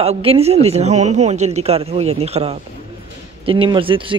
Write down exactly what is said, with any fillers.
ਅੱਗੇ ਨਹੀਂ ਸੀ ਹੁੰਦੀ, ਹੁਣ ਹੁਣ ਜਲਦੀ ਕਰ ਹੋ ਜਾਂਦੀ ਖਰਾਬ, ਜਿੰਨੀ ਮਰਜ਼ੀ ਤੁਸੀਂ